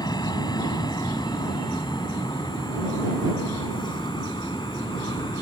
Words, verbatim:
(no speech)